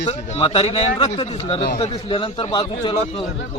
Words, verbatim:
म्हातारी नाही रक्त दिसलं. रक्त दिसल्यानंतर बाजूच्या लॉट